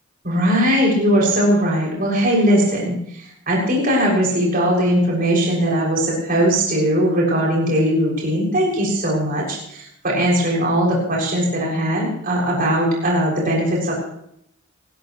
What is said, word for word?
Right, you are so right. Well, hey, listen, I think I have received all the information that I was supposed to regarding daily routine. Thank you so much for answering all the questions that I had uh, about uh, the benefits of